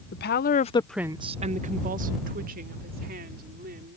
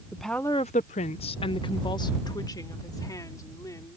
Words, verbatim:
The pallor of the prince, and the convulsive twitching of his hands and limbs,